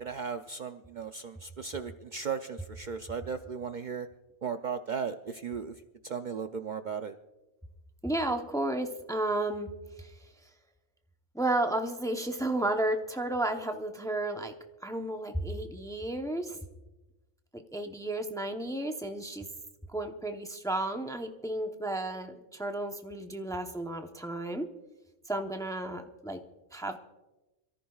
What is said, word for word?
gonna have some you know some specific instructions for sure. So I definitely want to hear more about that. If you if you could tell me a little bit more about it. Yeah, of course. Um, well, obviously she's a water turtle. I have with her like I don't know, like eight years, like eight years, nine years, and she's going pretty strong. I think that turtles really do last a lot of time. So I'm gonna like have